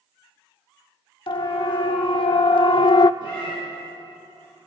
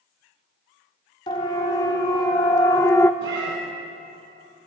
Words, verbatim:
(no speech)